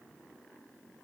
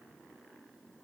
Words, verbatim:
(no speech)